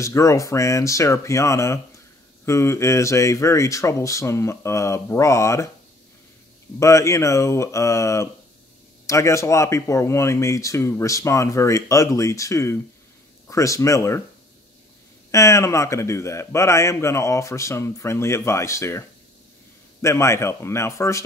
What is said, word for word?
his girlfriend, Serapiana, who is a very troublesome uh, broad. But, you know, uh, I guess a lot of people are wanting me to respond very ugly to Chris Miller. And I'm not going to do that. But I am going to offer some friendly advice there that might help him. Now, first